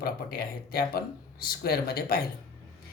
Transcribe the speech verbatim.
Property आहेत त्या आपण स्क्वेअरमध्ये पाहिलं.